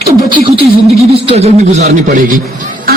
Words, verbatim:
तो बच्ची को तो जिंदगी भी स्ट्रगल में गुजारनी पड़ेगी।